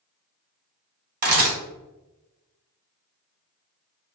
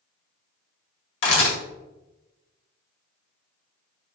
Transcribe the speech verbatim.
(no speech)